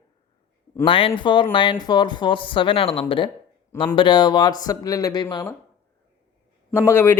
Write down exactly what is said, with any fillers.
Nine four nine four four seven ആണ് number number വാട്സപ്പിൽ ലഭ്യമാണ്. നമുക്ക് വീഡിയോ